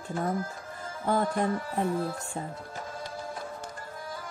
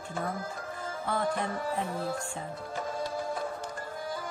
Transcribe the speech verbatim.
Atən Əliyev sən.